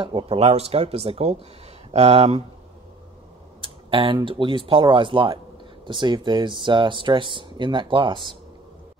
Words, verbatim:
or polariscope as they're called, um, and we'll use polarized light to see if there's uh, stress in that glass.